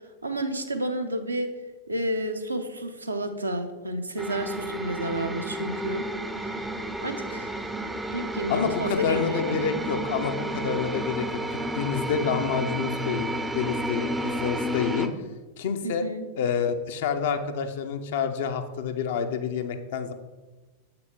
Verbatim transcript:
Aman işte bana da bir e, sossuz salata. Hani Sezar sosun da zararlı çünkü. Artık Ama bu bilmiyorum. kadarına da gerek yok. Ama bu kadarına da gerek yok. Gittiğinizde lahmacunuz da iyi, pideniz de iyi, pizzanız da iyi. Hı Kimse hı. e, dışarıda arkadaşlarının çağıracağı haftada bir, ayda bir yemekten